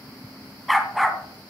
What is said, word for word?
(no speech)